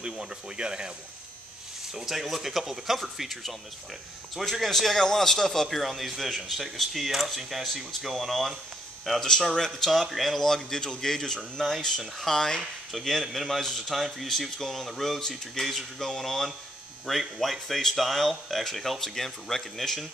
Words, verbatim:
wonderful. You got to have one. So we'll take a look at a couple of the comfort features on this one. Okay. So what you're going to see, I got a lot of stuff up here on these Visions. Take this key out so you can kind of see what's going on. Now to start right at the top, your analog and digital gauges are nice and high. So again, it minimizes the time for you to see what's going on on the road, see what your gauges are going on. Great white face dial. That actually helps again for recognition.